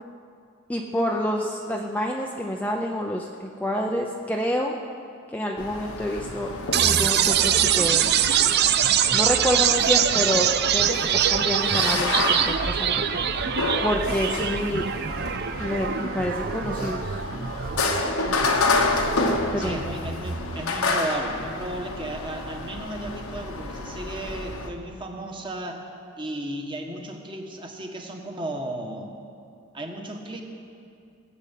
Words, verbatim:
y por los, las imágenes que me salen o los encuadres, creo que en algún momento he visto algunos otros tipos. No recuerdo muy bien, pero creo que te están cambiando canales porque sí me, me parecen conocidos. Pero, sí, es muy, es muy probable que al menos haya visto algo, porque se sigue, fue muy famosa y, y hay muchos clips así que son como, hay muchos clips